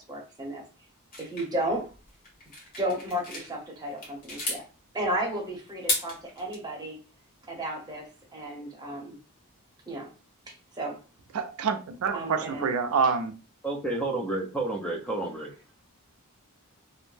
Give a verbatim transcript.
works in this. If you don't, don't market yourself to title companies yet. And I will be free to talk to anybody about this, and um, you know, so. I have a question for you. Um, okay, hold on, Greg. Hold on, Greg. Hold on, Greg.